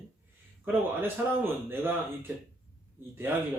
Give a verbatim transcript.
그러고 안에 사람은 내가 이렇게 이 대하기가